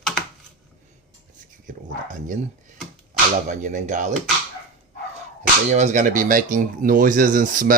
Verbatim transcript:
Let's get all the onion. I love onion and garlic. If anyone's going to be making noises and smells,